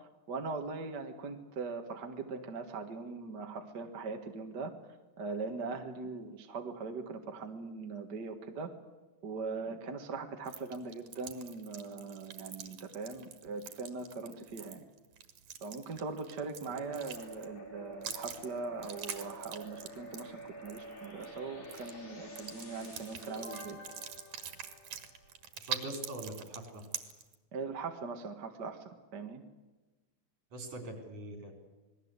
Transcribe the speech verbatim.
وانا والله يعني كنت آه، فرحان جدا، كان اسعد يوم آه، حرفيا في حياتي اليوم ده. آه، لان اهلي وصحابي وحبايبي كانوا فرحانين بيا وكده. وكان الصراحه كانت حفله جامده جدا. آه، يعني انت فاهم، آه، كفايه ان انا اتكرمت فيها يعني. فممكن انت برضو تشارك معايا ال- ال- الحفله، او او النشاط اللي انت مثلا كنت مارسته في المدرسه، وكان كان يوم يعني كان يوم كان عامل ازاي. نشاط يا اسطى ولا كانت حفله؟ الحفله مثلا، حفله احسن، فاهمني. يا اسطى كانت ال... كانت